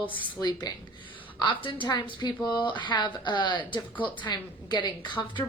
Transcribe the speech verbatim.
sleeping. Oftentimes people have a difficult time getting comfortable